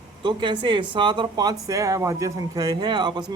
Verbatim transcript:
तो कैसे सात और पाँच से अभाज्य संख्याएं हैं आपस में